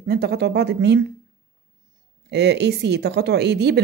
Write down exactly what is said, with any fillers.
اتنين تقاطع بعض بمين؟ اي سي تقاطع اي دي